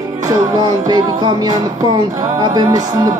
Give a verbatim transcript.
So long, baby, call me on the phone. I've been missing the